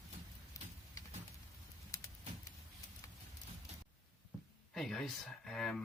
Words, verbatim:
Hey guys, um,